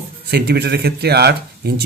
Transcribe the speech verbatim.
সেন্টিমিটারের ক্ষেত্রে আর ইঞ্চি